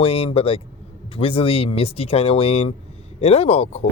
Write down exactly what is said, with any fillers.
Wayne, but like drizzly, misty kind of Wayne. And I'm all cold.